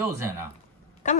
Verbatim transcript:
六成啊。